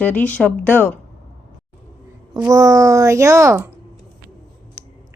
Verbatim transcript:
अक्षरी शब्द वय